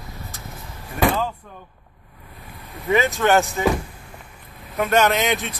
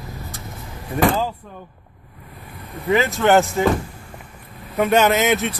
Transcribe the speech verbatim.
And then also, if you're interested, come down to Andrew